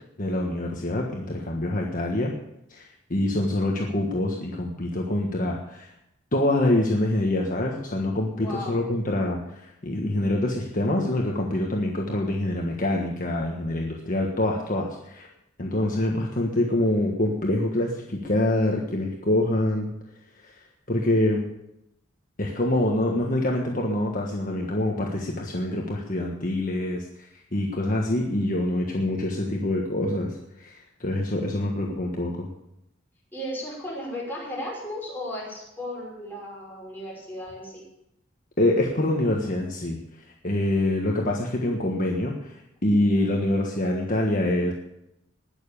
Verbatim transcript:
de la universidad, intercambios a Italia, y son solo ocho cupos y compito contra toda la división de ingeniería, ¿sabes? O sea, no compito solo Wow. contra in- ingenieros de sistemas, sino que compito también contra los de ingeniería mecánica, ingeniería industrial, todas, todas. Entonces es bastante como complejo clasificar, que me escojan, porque es como, no, no es únicamente por notas, sino también como participación en grupos estudiantiles y cosas así, y yo no he hecho mucho ese tipo de cosas. Entonces eso, eso me preocupa un poco. ¿Y eso es con las becas Erasmus o es por la universidad en sí? Eh, es por la universidad en sí. Eh, lo que pasa es que tiene un convenio y la universidad en Italia es